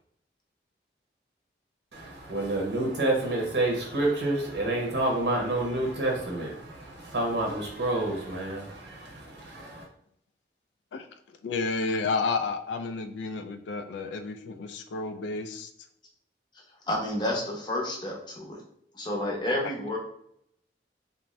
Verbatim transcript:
When the New Testament say scriptures, it ain't talking about no New Testament. It's talking about the scrolls, man. Yeah, yeah, I, I, I'm in agreement with that. Like everything was scroll based. I mean, that's the first step to it. So like every word.